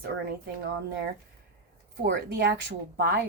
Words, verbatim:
or anything on there for the actual buyer.